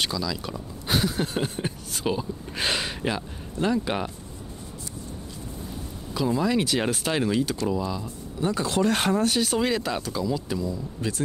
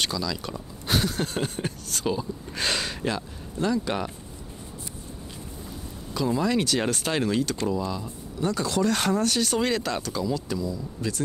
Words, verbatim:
しかないからそういやなんかこの毎日やるスタイルのいいところはなんかこれ話しそびれたとか思っても別に